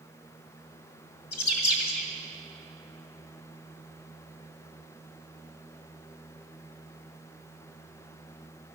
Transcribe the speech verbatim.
(no speech)